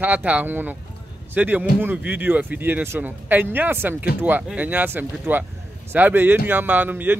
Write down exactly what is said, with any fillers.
tata ho no se de mu hunu video afidie ne so no enya asem ketewa enya asem ketewa saa be ye nuamanum ye